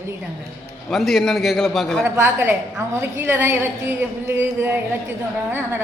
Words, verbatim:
சொல்லிட்டாங்க. வந்து என்னன்னு கேட்கல, பார்க்கல, அதை பார்க்கல. அவங்க வந்து கீழே தான் இறைச்சி புல்லு இது இறைச்சி சொல்கிறாங்க.